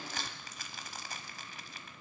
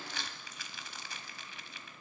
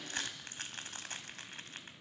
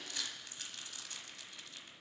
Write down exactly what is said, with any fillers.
(no speech)